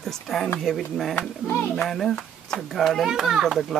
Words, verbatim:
The stand have it man manner. It's a garden under the glass.